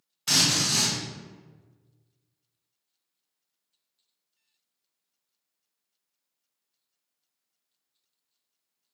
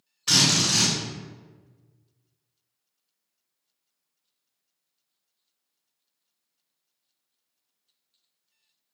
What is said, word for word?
(no speech)